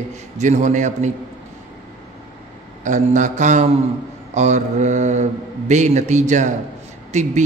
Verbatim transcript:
जिन्होंने अपनी नाकाम और बेनतीजा तिब्बी